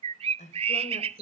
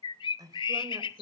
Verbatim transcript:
I flung up